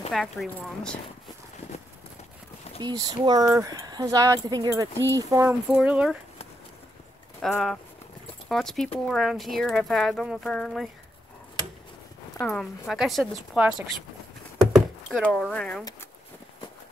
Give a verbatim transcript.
factory worms. These were, as I like to think of it, the farm foiler. Uh, lots of people around here have had them, apparently. Um, like I said, this plastic's good all around.